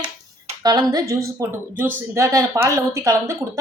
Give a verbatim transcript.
கலந்து ஜூஸ் போட்டு ஜூஸ் இந்த பாலில் ஊற்றி கலந்து கொடுத்தா